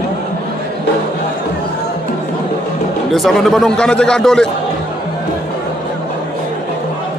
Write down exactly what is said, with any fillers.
ndeysaan o neɓanong kana jega doole